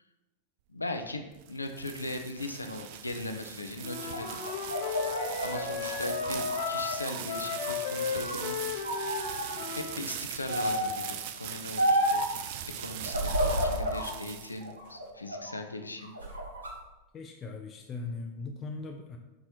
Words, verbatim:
Belki nötrleyebildiysen o gerileme sürecini nötrleyebildiysen kişisel bir eksiklikler vardır. Eğitim, fiziksel gelişim. Keşke abi işte hani bu konuda